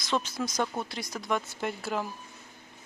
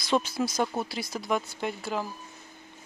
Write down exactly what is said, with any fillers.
в собственном соку триста двадцать пять грамм.